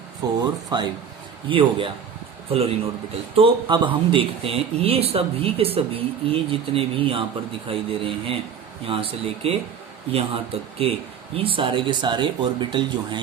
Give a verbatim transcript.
Four five, ये हो गया फ्लोरीन ऑर्बिटल। तो अब हम देखते हैं ये सभी के सभी, ये जितने भी यहाँ पर दिखाई दे रहे हैं, यहाँ से लेके यहाँ तक के, ये सारे के सारे ऑर्बिटल जो हैं